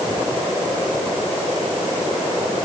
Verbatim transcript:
(no speech)